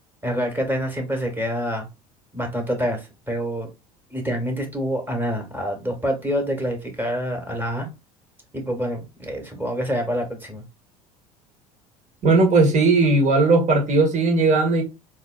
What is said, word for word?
El Real Cartagena siempre se queda bastante atrás, pero literalmente estuvo a nada, a dos partidos de clasificar a, a la A. Y pues bueno, eh, supongo que será para la próxima. Bueno, pues sí, igual los partidos siguen llegando y